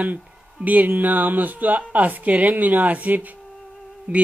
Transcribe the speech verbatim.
bir namuslu askere münasip